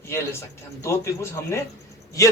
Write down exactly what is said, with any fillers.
ये ले सकते हैं हम। दो त्रिभुज हमने